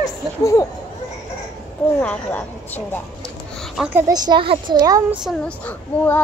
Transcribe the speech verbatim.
Bunlar var içinde. Arkadaşlar hatırlıyor musunuz? Bunlar